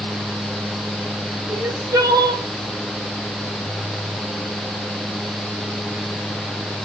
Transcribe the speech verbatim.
Please don't.